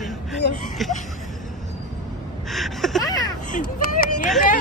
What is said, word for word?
Iya.